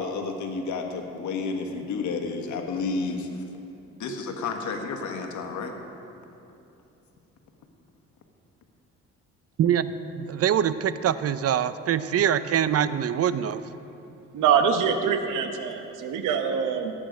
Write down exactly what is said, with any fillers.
The other thing you got to weigh in if you do that is, I believe, this is a contract here for Anton, right? Yeah, they would have picked up his uh, fifth year. I can't imagine they wouldn't have. No, this year three for Anton. So he got... Uh...